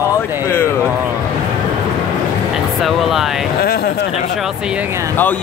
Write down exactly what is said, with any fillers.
Alcoholic food. And so will I. And I'm sure I'll see you again. Oh,